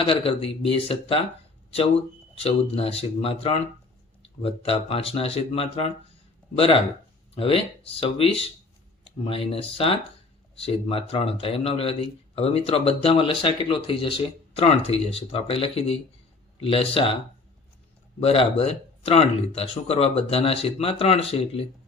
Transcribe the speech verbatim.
ભાગાકાર કરી દી બે સત્તા ચૌદ, ચૌદ ના છેદમાં ત્રણ વત્તા પાંચ ના છેદમાં ત્રણ બરાબર હવે છવ્વીસ માઇનસ સાત છેદમાં ત્રણ હતા એમ નામ લેવા દઈએ। હવે મિત્રો બધામાં લસા કેટલો થઈ જશે? ત્રણ થઈ જશે, તો આપણે લખી દઈએ લસા બરાબર ત્રણ લીધા। શું કરવા? બધાના છેદમાં ત્રણ છે એટલે